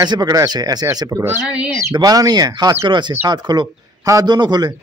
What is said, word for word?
ऐसे पकड़ो, ऐसे ऐसे ऐसे पकड़ो, दबाना नहीं है, दबाना नहीं है, हाथ करो ऐसे, हाथ खोलो, हाथ दोनों खोले,